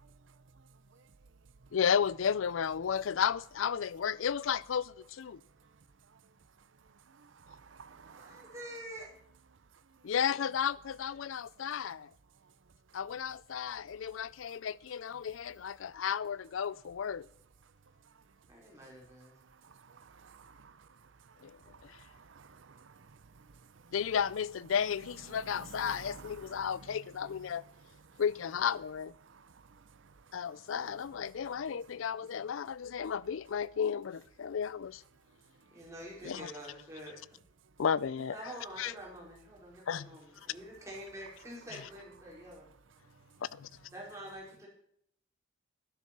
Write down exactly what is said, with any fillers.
Yeah, it was definitely around one because I was I was at work. It was like closer to two. Yeah, cause I cause I went outside. I went outside, and then when I came back in, I only had like an hour to go for work. It might have been. Then you got Mister Dave. He snuck outside, asked me was I okay, cause I'm in there freaking hollering outside. I'm like, damn, I didn't even think I was that loud. I just had my beat mic in, but apparently I was. You know, you could hear a lot of shit. My bad. No, hold on, hold on, hold on, hold on. You just came back two seconds later and said, yo. That's why I like to do.